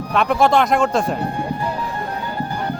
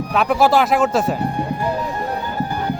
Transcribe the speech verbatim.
আপনি কত আশা করতেছেন?